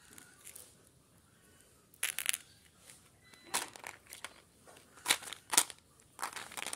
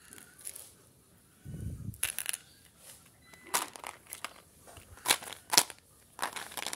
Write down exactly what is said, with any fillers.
(no speech)